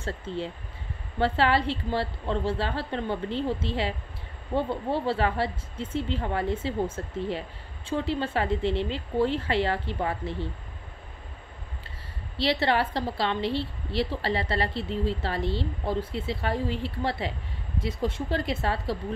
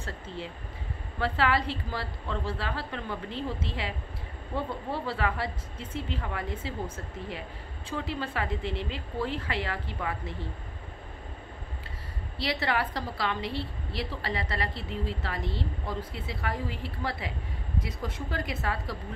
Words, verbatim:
सकती है। मसाल हिकमत और वजाहत पर मबनी होती है। वो वो वजाहत किसी भी हवाले से हो सकती है। छोटी मसाले देने में कोई हया की बात नहीं। ये एतराज़ का मकाम नहीं, ये तो अल्लाह ताला की दी हुई तालीम और उसकी सिखाई हुई हिकमत है, जिसको शुक्र के साथ कबूल